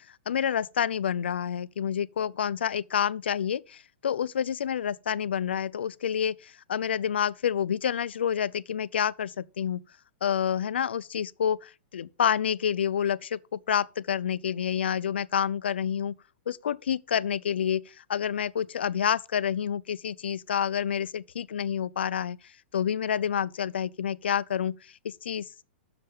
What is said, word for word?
अ, मेरा रास्ता नहीं बन रहा है कि मुझे को कौन-सा एक काम चाहिए, तो उस वज़ह से मेरा रास्ता नहीं बन रहा है। तो उसके लिए अ, मेरा दिमाग फिर वो भी चलना शुरू हो जाता है कि मैं क्या कर सकती हूँ? अ, है ना? उस चीज़ को ट पाने के लिए, वो लक्ष्य को प्राप्त करने के लिए या जो मैं काम कर रही हूँ, उसको ठीक करने के लिए। अगर मैं कुछ अभ्यास कर रही हूँ किसी चीज़ का, अगर मेरे से ठीक नहीं हो पा रहा है, तो भी मेरा दिमाग चलता है कि मैं क्या करूँ? इस चीज़